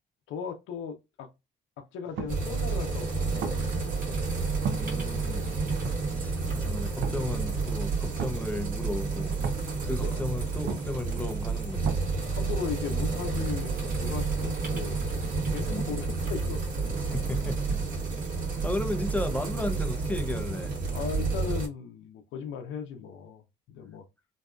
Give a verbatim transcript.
더 또 악, 악재가 되는 소나가 또 걱정은 또 걱정을 물어오고 그 걱정은 또 걱정을 물어오고 하는 거죠. 서로 이게 못하길 몰랐고 계속 모르겠어 이거. 아 그러면 진짜 마누라한테는 어떻게 얘기할래? 아 일단은 뭐 거짓말 해야지 뭐. 근데 뭐